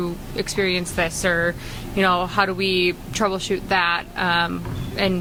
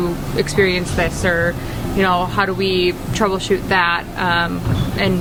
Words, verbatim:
experience this, or you know, how do we troubleshoot that, um, and